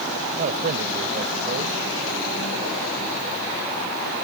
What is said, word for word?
Not a friendly group, I suppose.